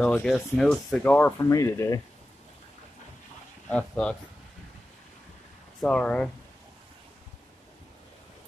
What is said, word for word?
Well, I guess no cigar for me today. That sucks. It's alright.